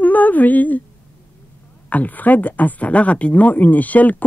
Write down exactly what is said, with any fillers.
Ma vie. Alfred installa rapidement une échelle